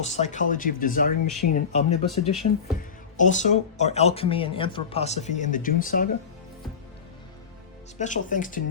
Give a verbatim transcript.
Psychology of Desiring Machine in Omnibus Edition. Also, our Alchemy and Anthroposophy in the Dune Saga. Special thanks to